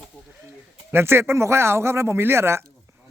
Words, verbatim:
นั่นเสร็จมันบอกค่อยเอาครับแล้วผมมีเลือดอะ